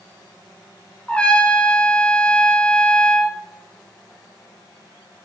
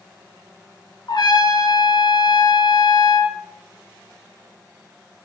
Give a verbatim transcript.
(no speech)